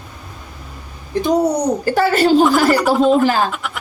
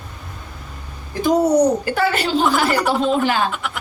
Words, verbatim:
Ito! Ito, mo muna. Ito muna.